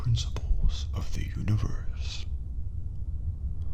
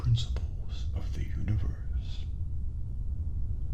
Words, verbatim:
principles of the universe.